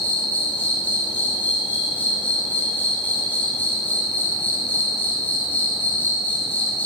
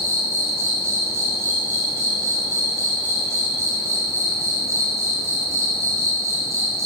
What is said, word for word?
(no speech)